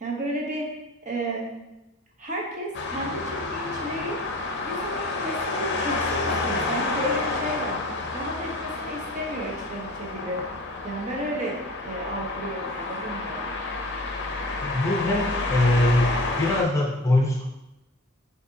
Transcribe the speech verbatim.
Yani böyle bir e, herkes kendi çekiciyi bizim resmini çeksin istiyor. Yani böyle bir şey var. Bana etmesini istemiyor içten içe gibi. Yani ben öyle e, algılıyorum. Burada e, biraz da boynuz